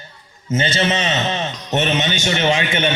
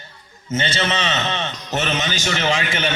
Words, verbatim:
நிஜமா ஒரு மனுஷனுடைய வாழ்க்கையில